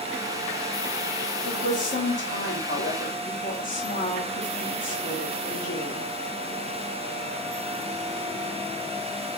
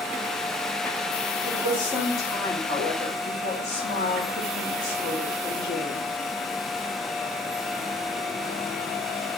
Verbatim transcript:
It was some time, however, before a smile became exploded from Jane.